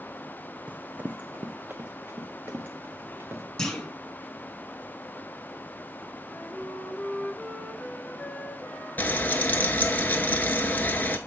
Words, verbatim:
(no speech)